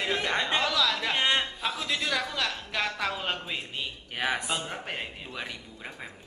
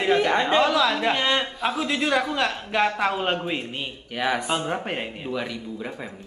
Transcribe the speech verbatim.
Ada oh, ada. Aku jujur aku nggak nggak tahu lagu ini. Ya. Tahun berapa ya ini? dua ribu berapa ya?